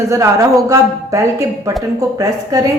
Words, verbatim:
नजर आ रहा होगा, बेल के बटन को प्रेस करें